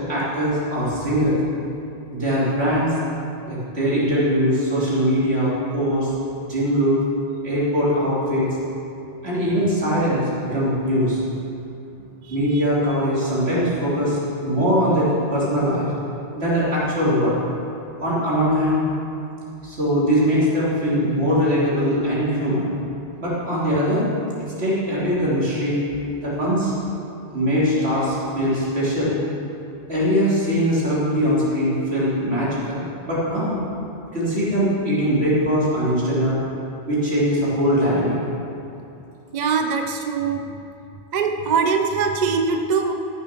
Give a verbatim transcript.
actors or singers. Their brands, like their interviews, social media posts, jingles, airport outfits, and even silence become news. Media coverage sometimes focus more on their personal lives than their actual work. On, on one hand, so this makes them feel more relatable and human. But on the other, it's take away the mystery that once made stars feel special. Earlier, seeing a celebrity on screen felt magical, but now you can see them eating breakfast on Instagram, which changes the whole dynamic. Yeah, that's true. And audience have changed too.